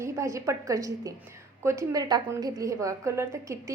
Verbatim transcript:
ही भाजी पटकन शिजते. कोथिंबीर टाकून घेतली. हे बघा कलर तर किती